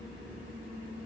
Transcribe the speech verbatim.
(no speech)